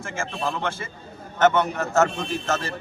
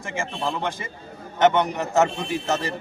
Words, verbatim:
এত ভালোবাসে এবং তার প্রতি তাদের